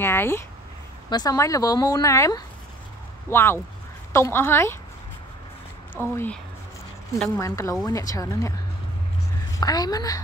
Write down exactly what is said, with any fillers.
Ngày mà sao mấy level moon này em. Wow, tung ở hết. Ôi, đừng màn cả lố nè chờ nó nè. Ai mà nè.